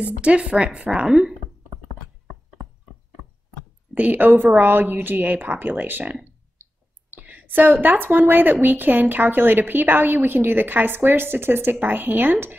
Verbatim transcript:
is different from the overall U G A population. So that's one way that we can calculate a p-value. We can do the chi-square statistic by hand.